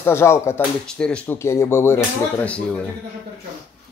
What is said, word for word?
Жалко, там их четыре штуки, они бы выросли красивые.